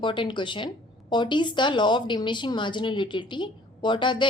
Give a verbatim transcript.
Important question. What is the law of diminishing marginal utility? What are the